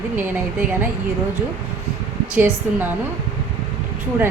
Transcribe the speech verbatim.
నేనైతే గన ఈరోజు చేస్తున్నాను చూడండి.